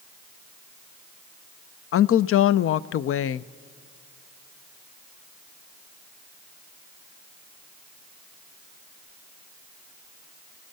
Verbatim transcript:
Uncle John walked away.